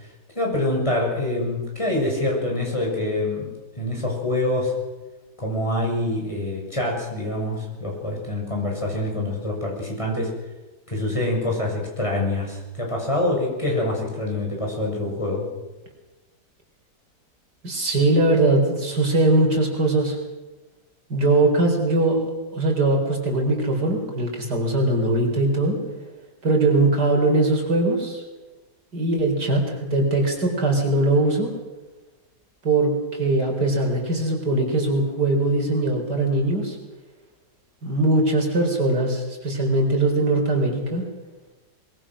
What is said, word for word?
Te iba a preguntar, eh, ¿qué hay de cierto en eso de que en esos juegos, como hay eh, chats, digamos, vos podés tener conversaciones con los otros participantes, que suceden cosas extrañas? ¿Te ha pasado? ¿Qué, qué es lo más extraño que te pasó dentro de un juego? Sí, la verdad, suceden muchas cosas. Yo casi, yo, o sea, yo pues tengo el micrófono con el que estamos hablando ahorita y todo, pero yo nunca hablo en esos juegos y el chat de texto casi no lo uso porque a pesar de que se supone que es un juego diseñado para niños, muchas personas, especialmente los de Norteamérica,